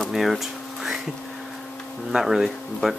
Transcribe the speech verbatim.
Mute. Not really, but